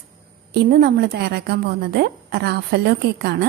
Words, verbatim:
ഇന്ന് നമ്മൾ തയ്യാറാക്കാൻ പോകുന്നത് റാഫലോ കേക്കാണ്.